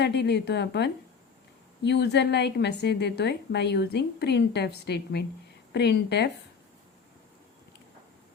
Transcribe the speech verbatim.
साठी लिहितोय आपण युजरला एक मेसेज देतोय by using printf statement. Printf